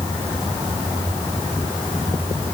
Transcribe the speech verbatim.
(no speech)